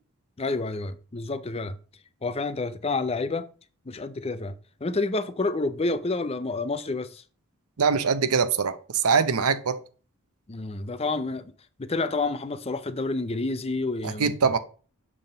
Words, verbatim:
ايوه ايوه بالظبط فعلا. هو فعلا انت بتتكلم عن لعيبه مش قد كده فعلا. طب انت ليك بقى في الكره الاوروبيه وكده ولا م- مصري بس؟ لا مش قد كده بصراحه، بس عادي معاك برضه. امم ده طبعا بتابع طبعا محمد صلاح في الدوري الانجليزي و... اكيد طبعا.